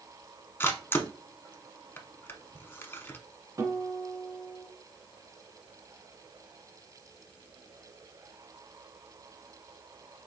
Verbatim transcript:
(no speech)